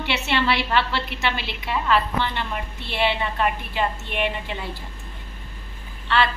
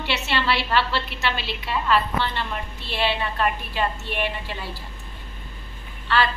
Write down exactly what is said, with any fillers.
जैसे हमारी भागवत गीता में लिखा है, आत्मा न मरती है, न काटी जाती है, न जलाई जाती है।